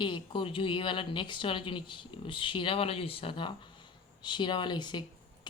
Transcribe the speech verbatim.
एक और जो ये वाला नेक्स्ट वाला जो शीरा वाला जो हिस्सा था, शीरा वाले हिस्से